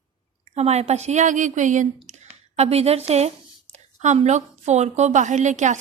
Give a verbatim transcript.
हमारे पास ये आ गई इक्वेशन। अब इधर से हम लोग फोर को बाहर लेके आ